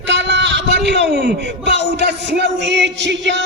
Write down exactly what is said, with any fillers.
Kala abanong baudas ngaw ichiya.